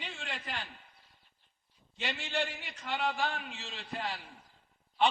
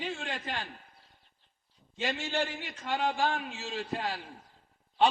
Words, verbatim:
üreten, gemilerini karadan yürüten,